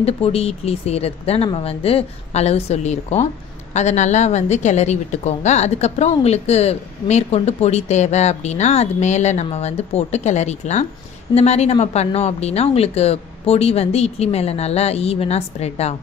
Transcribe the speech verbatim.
ரெண்டு பொடி இட்லி செய்கிறதுக்கு தான் நம்ம வந்து அளவு சொல்லியிருக்கோம். அதை நல்லா வந்து கிளறி விட்டுக்கோங்க. அதுக்கப்புறம் உங்களுக்கு மேற்கொண்டு பொடி தேவை அப்படின்னா அது மேலே நம்ம வந்து போட்டு கிளறிக்கலாம். இந்த மாதிரி நம்ம பண்ணோம் அப்படின்னா உங்களுக்கு பொடி வந்து இட்லி மேலே நல்லா ஈவனாக ஸ்ப்ரெட் ஆகும்.